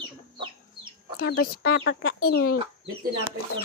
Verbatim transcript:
Tapos papakain.